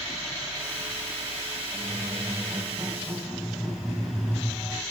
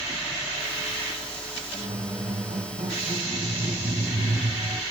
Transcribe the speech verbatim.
(no speech)